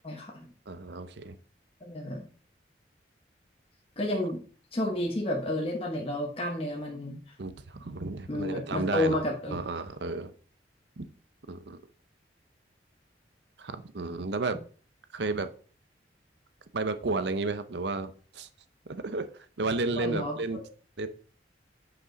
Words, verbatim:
ใช่ค่ะอ่าโอเคก็เลยแบบก็ยังโชคดีที่แบบเออเล่นตอนเด็กเรากล้ามเนื้อมันมันมันมันมันมันโตจำได้เนาะมากับเอออ่าอ่าเอออืมอืมครับอืมแล้วแบบเคยแบบไปประกวดอะไรอย่างงี้ไหมครับหรือว่าหรือว่าเล่นเล่นบอลเหรอแบบเล่นเล่น